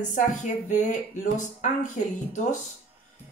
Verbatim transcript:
mensaje de los angelitos